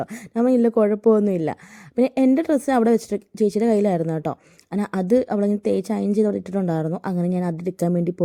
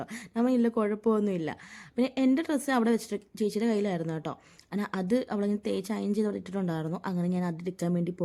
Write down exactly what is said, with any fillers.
ഞാൻ ഇല്ല കുഴപ്പമൊന്നുമില്ല. പിന്നെ എൻ്റെ ഡ്രസ്സ് അവിടെ വെച്ചിട്ട് ചേച്ചിയുടെ കയ്യിലായിരുന്നു കേട്ടോ. എന്നാൽ അത് അവളിങ്ങനെ തേച്ച് അയൺ ചെയ്ത് അവിടെ ഇട്ടിട്ടുണ്ടായിരുന്നു. അങ്ങനെ ഞാൻ അത് എടുക്കാൻ വേണ്ടി